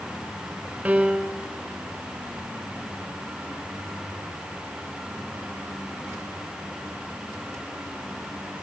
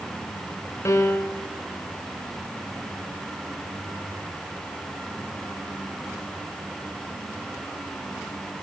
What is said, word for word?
(no speech)